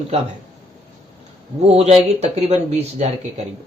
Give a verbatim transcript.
Income है वो हो जाएगी तकरीबन बीस हजार के करीब।